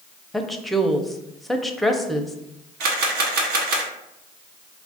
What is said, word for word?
Such jewels, such dresses!